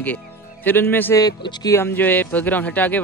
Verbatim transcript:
फिर उनमें से कुछ की हम जो है बैकग्राउंड हटा के